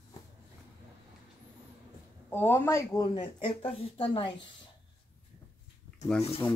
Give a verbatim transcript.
Oh my goodness, esta sí está nice. Blanco con